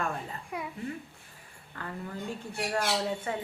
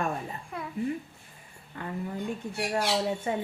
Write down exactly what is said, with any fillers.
गावाला आणि मग लेकीच्या गावाला चालली